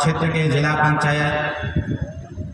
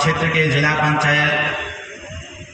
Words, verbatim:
क्षेत्र के जिला पंचायत